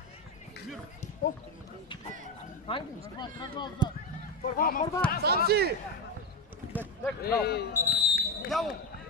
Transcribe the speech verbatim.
Hop. Hangi? Forva, forva. Samsi. Bravo.